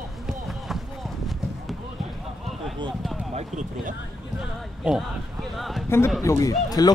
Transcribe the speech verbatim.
뭐 마이크로 들어가? 어. 핸드 여기 갤럭시